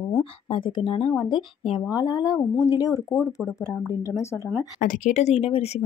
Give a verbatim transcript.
அதுக்கு நானா வந்து என் வாளால் உன் மூஞ்சிலே ஒரு கோடு போட போகிறேன் அப்படின்ற மாதிரி சொல்கிறாங்க. அதை கேட்டது இளவரசி